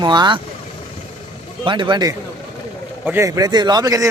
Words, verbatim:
పండి పండి ఓకే ఇప్పుడైతే లోపలికి అయితే